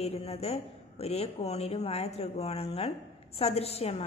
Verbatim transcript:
ചേരുന്നത് ഒരേ കോണിലുമായ ത്രികോണങ്ങൾ സദൃശ്യമാണ്.